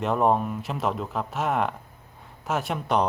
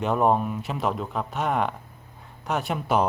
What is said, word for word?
เดี๋ยวลองเชื่อมต่อดูครับถ้าถ้าเชื่อมต่อ